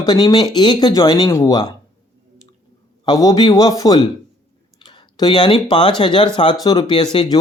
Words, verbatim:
company में एक joining हुआ, अब वो भी हुआ फुल, तो यानी पाँच हज़ार सात सौ रुपये से जो